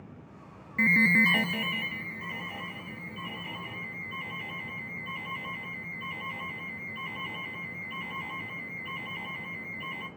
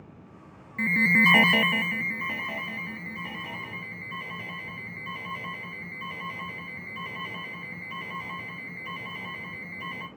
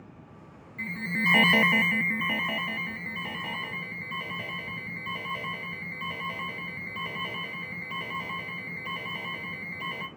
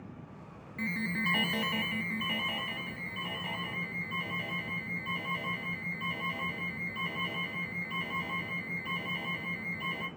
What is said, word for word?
(no speech)